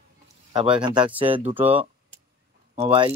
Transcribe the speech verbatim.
তারপর এখানে থাকছে দুটো মোবাইল।